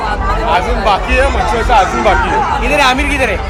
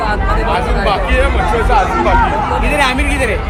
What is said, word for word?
अजून बाकी आहे, अजून बाकी आहे. इधर आमिर किधर है?